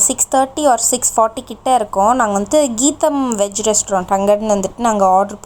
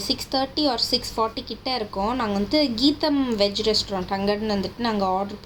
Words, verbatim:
Six thirty or six forty கிட்டே இருக்கோம். நாங்கள் வந்து கீதம் வெஜ் ரெஸ்டாரண்ட் அங்கேருந்து வந்துட்டு நாங்கள் ஆர்டர்